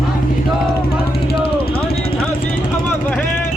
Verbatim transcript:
झांसी दो झांसी दो रानी झांसी अमर रहे।